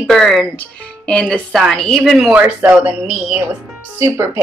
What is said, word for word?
burned in the sun, even more so than me. It was super